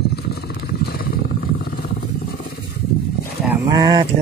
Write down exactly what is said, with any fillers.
Selamat.